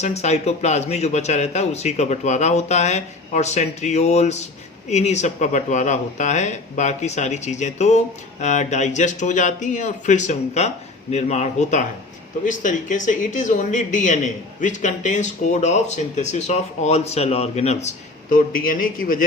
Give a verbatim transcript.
साइटोप्लाज्मी जो बचा रहता है उसी का बंटवारा होता है, और सेंट्रियोल्स इन्हीं सब का बंटवारा होता है। बाकी सारी चीज़ें तो डाइजेस्ट हो जाती हैं और फिर से उनका निर्माण होता है। तो इस तरीके से it is only DNA which contains code of synthesis of all cell organelles. तो डीएनए की वजह